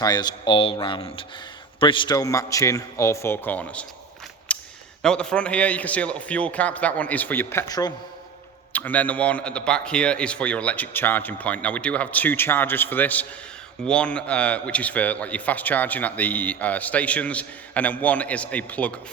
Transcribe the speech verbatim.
tyres all round. Bridgestone matching all four corners. Now at the front here, you can see a little fuel cap. That one is for your petrol. And then the one at the back here is for your electric charging point. Now we do have two chargers for this. One uh, which is for like your fast charging at the uh, stations, and then one is a plug